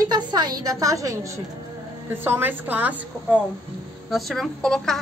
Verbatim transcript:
Muita saída, tá, gente? Pessoal mais clássico, ó. Nós tivemos que colocar